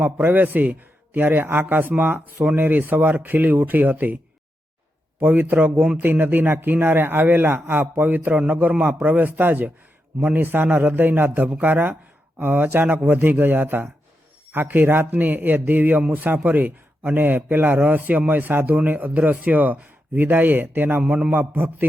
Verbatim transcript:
પ્રવેશી ત્યારે આકાશમાં સોનેરી સવાર ખીલી ઉઠી હતી. પવિત્ર ગોમતી નદીના કિનારે આવેલા આ પવિત્ર નગરમાં પ્રવેશતા જ મનીષાના હૃદયના ધબકારા અચાનક વધી ગયા હતા. આખી રાતની એ દિવ્ય મુસાફરી અને પેલા રહસ્યમય સાધુની અદ્રશ્ય વિદાયે તેના મનમાં ભક્તિ